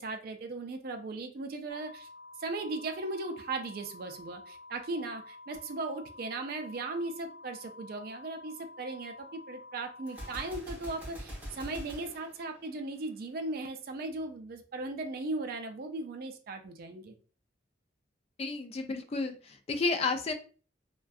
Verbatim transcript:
साथ रहते हैं, तो उन्हें थोड़ा बोलिए कि मुझे थोड़ा समय दीजिए या फिर मुझे उठा दीजिए सुबह-सुबह, ताकि ना मैं सुबह उठ के ना मैं व्यायाम ये सब कर सकूँ, जॉगिंग। अगर आप ये सब करेंगे ना तो आपकी प्र प्राथमिकताएँ उनको तो आप समय देंगे, साथ-साथ आपके जो निजी जीवन में है समय जो बस प्रबंधन नहीं हो रहा है ना, वो भी होने स्टार्ट हो जाएँगे। जी, जी, बिल्कुल। देखिए, आपसे